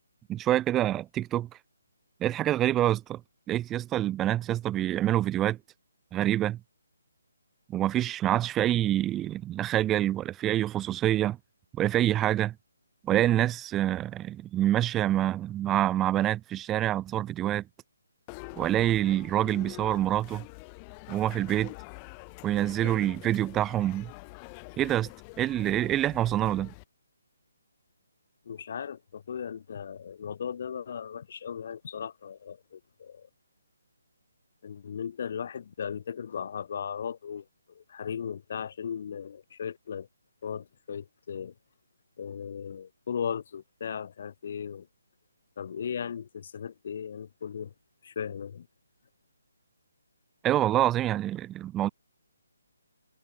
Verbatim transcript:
من شويه كده تيك توك، لقيت حاجات غريبه أوي يا اسطى. لقيت يا اسطى البنات يا اسطى بيعملوا فيديوهات غريبه، ومفيش، ما عادش في اي لا خجل ولا في اي خصوصيه ولا في اي حاجه. ولا الناس آه، ماشيه مع مع مع بنات في الشارع تصور فيديوهات، والاقي الراجل بيصور مراته وهو في البيت وينزلوا الفيديو بتاعهم. ايه ده يا اسطى؟ ايه اللي, إيه اللي احنا وصلنا له ده؟ مش عارف يا اخويا انت. الموضوع ده بقى وحش قوي يعني بصراحة. ان انت الواحد بقى بيتاجر بأع- بأعراضه وحريمه وبتاع عشان شوية لايكات وشوية فولورز وبتاع مش عارف ايه. طب ايه يعني انت استفدت ايه يعني في كل ده؟ مش فاهم أنا. ايوه والله العظيم، يعني الموضوع